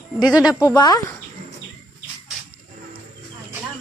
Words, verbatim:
Dito na po ba?